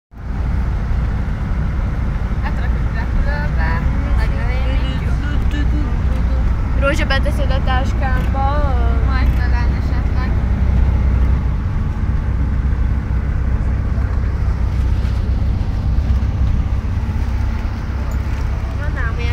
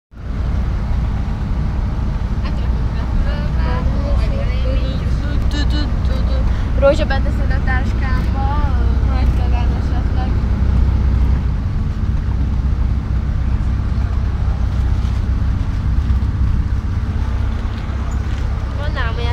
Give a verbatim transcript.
Rózsa, beteszed a táskámba. Majd megáll esetleg.